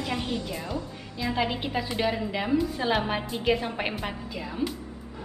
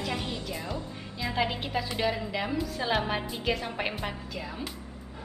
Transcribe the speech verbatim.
kacang hijau yang tadi kita sudah rendam selama tiga sampai empat jam.